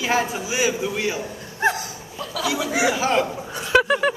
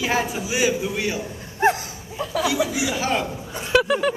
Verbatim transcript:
He had to live the wheel. He would be the hub.